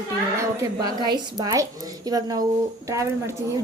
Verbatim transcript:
Okay ಬಾ guys bye. ಇವಾಗ ನಾವು ಟ್ರಾವೆಲ್ ಮಾಡ್ತಿದ್ದೀವಿ